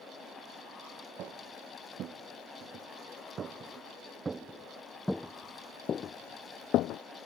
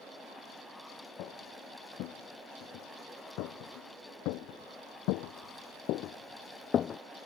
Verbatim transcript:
(no speech)